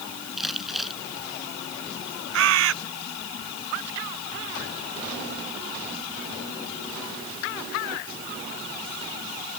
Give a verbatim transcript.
(no speech)